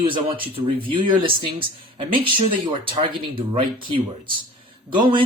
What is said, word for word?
is I want you to review your listings and make sure that you are targeting the right keywords. Go in